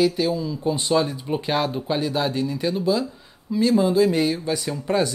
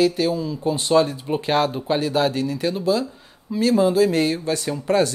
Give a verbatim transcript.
ter um console desbloqueado qualidade Nintendo Ban, me manda um e-mail, vai ser um prazer.